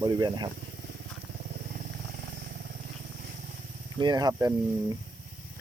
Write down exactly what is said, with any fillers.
บริเวณนะครับนี่นะครับเป็น